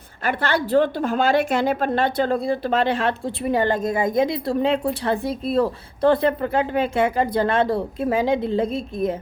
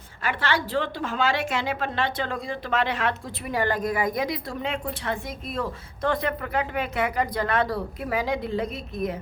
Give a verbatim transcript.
अर्थात जो तुम हमारे कहने पर न चलोगी तो तुम्हारे हाथ कुछ भी न लगेगा। यदि तुमने कुछ हंसी की हो तो उसे प्रकट में कहकर जना दो कि मैंने दिल लगी की है।